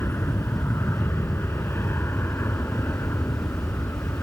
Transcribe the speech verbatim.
(no speech)